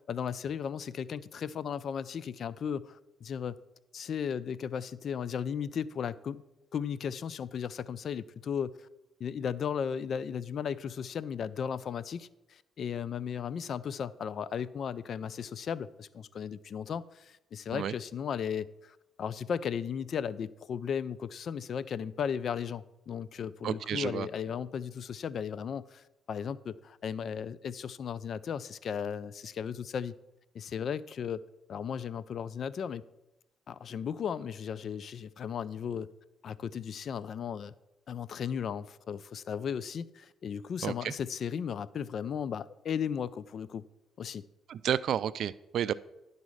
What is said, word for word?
Bah, dans la série, vraiment, c'est quelqu'un qui est très fort dans l'informatique et qui est un peu, dire, heu, tu sais, heu, des capacités, on va dire, limitées pour la co communication, si on peut dire ça comme ça. Il est plutôt, heu, il il adore le il a il a du mal avec le social, mais il adore l'informatique et heu, ma meilleure amie, c'est un peu ça. Alors, heu, avec moi, elle est quand même assez sociable parce qu'on se connaît depuis longtemps, mais c'est vrai que Ouais. sinon, elle est alors je dis pas qu'elle est limitée, elle a des problèmes ou quoi que ce soit, mais c'est vrai qu'elle aime pas aller vers les gens. Donc, heu, pour le OK, coup, je elle est vois. elle est vraiment pas du tout sociable, elle est vraiment par exemple, elle aimerait être sur son ordinateur, c'est ce qu'elle c'est ce qu'elle veut toute sa vie et c'est vrai que alors moi, j'aime un peu l'ordinateur, mais alors j'aime beaucoup, hein, mais je veux dire, j'ai j'ai vraiment un niveau, heu, à côté du sien, vraiment, heu, vraiment très nul, hein, faut faut se l'avouer aussi et du coup, ça me OK. cette série me rappelle vraiment, bah, elle et moi, quoi, pour le coup, aussi. D'accord, OK. Oui, d'ac